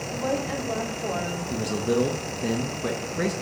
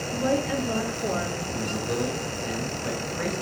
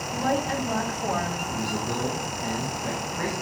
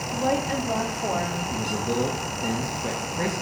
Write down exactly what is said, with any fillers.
White and black form. Use a little thin thick tracer.